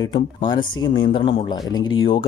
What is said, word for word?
ായിട്ടും മാനസിക നിയന്ത്രണമുള്ള അല്ലെങ്കിൽ യോഗ